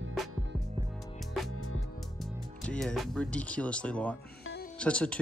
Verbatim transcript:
So yeah, ridiculously light. So that's a two